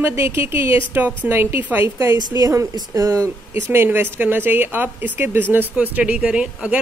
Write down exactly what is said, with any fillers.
मत देखिए कि ये स्टॉक्स पचानवे का है इसलिए हम इस, इसमें इन्वेस्ट करना चाहिए। आप इसके बिजनेस को स्टडी करें। अगर